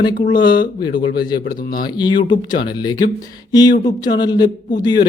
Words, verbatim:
അങ്ങനെയൊക്കെയുള്ള വീഡിയോകൾ പരിചയപ്പെടുത്തുന്ന ഈ യൂട്യൂബ് ചാനലിലേക്കും ഈ യൂട്യൂബ് ചാനലിൻ്റെ പുതിയൊരു